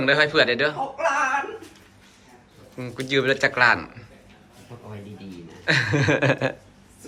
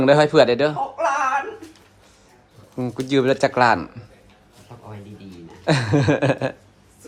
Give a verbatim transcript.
ได้ให้เพื่อนเด้อหกล้านกูยืมแล้วจักรล้านพักออยดีๆนะ